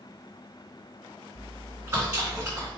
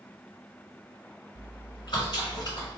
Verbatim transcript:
(no speech)